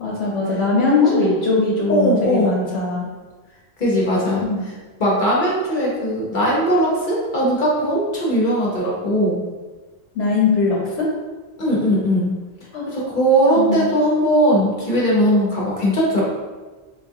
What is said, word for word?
맞아, 맞아. 남양주 이쪽이 어, 좀 되게 어. 많잖아. 그지, 맞아. 음. 막 남양주에 그 나인블럭스라는 카페 엄청 유명하더라고. 나인 블럭스? 응, 응, 응. 그래서 그런 데도 어. 한번 기회 되면 한번 가봐. 괜찮더라.